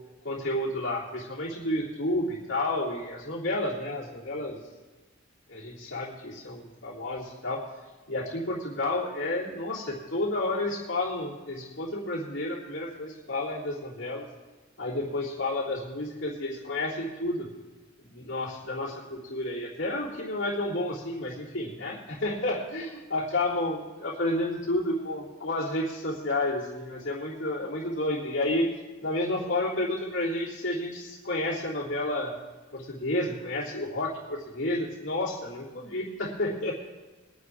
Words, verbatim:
conteúdo lá, principalmente do YouTube e tal, e as novelas, né? As novelas a gente sabe que são famosas e tal. E aqui em Portugal é, nossa, toda hora eles falam, eles encontram brasileiro, a primeira coisa que fala é das novelas, aí depois fala das músicas e eles conhecem tudo nossa, da nossa cultura aí, até o que não é tão bom assim, mas enfim, né? Acabam aprendendo tudo com, com as redes sociais, assim, mas é muito, é muito doido. E aí, da mesma forma, perguntam pra gente se a gente conhece a novela portuguesa, conhece o rock português, eu disse, nossa, nunca ouvi.